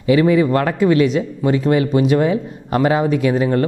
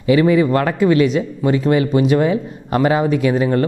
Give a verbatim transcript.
എരുമേലി വടക്ക് വില്ലേജ്, മുരിക്കുവയൽ, പുഞ്ചവയൽ, അമരാവതി കേന്ദ്രങ്ങളിലും